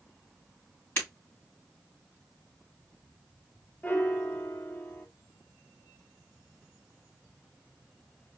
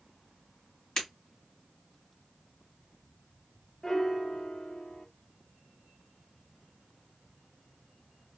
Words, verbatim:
(no speech)